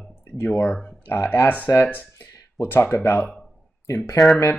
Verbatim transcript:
your uh, assets. We'll talk about impairment.